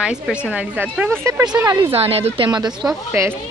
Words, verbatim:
mais personalizado, para você personalizar, né, do tema da sua festa.